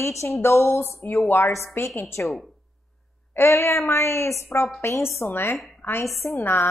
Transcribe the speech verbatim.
teaching those you are speaking to. Ele é mais propenso, né, a ensinar